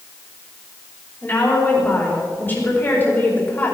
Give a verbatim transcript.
An hour went by, and she prepared to leave the cottage.